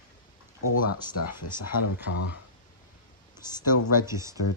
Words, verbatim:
all that stuff. It's a hell of a car. Still registered